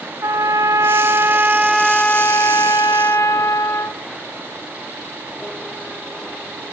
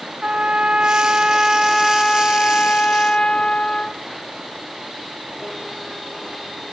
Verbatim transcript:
(no speech)